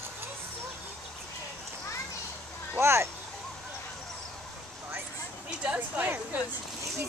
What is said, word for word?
What? He does fight because